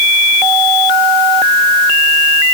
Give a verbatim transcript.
(no speech)